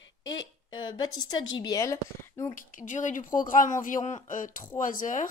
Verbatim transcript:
et euh, Batista J B L. Donc durée du programme environ euh, trois heures.